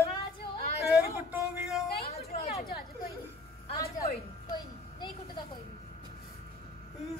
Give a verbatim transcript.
ਫੇਰ ਕੁੱਟੋਗੀਆਂ ਨਹੀਂ ਕੁੱਟਦੀ। ਆਜੋ ਆਜੋ ਕੋਈ ਨਹੀਂ ਆਜੋ ਕੋਈ ਨਹੀਂ ਨਹੀਂ ਕੁੱਟਦਾ ਕੋਈ ਨਹੀਂ।